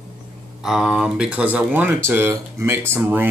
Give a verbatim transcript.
um, because I wanted to make some room